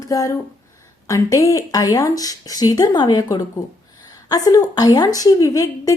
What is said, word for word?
గారు అంటే అయాన్ శ్రీధర్ మావయ్య కొడుకు. అసలు అయాన్షి వివేక్